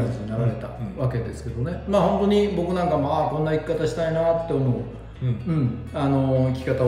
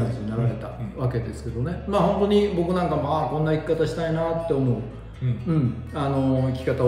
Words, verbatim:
感じになられたわけですけどね、まあ本当に僕なんかもああこんな生き方したいなって思う、うんうん、あの生き方を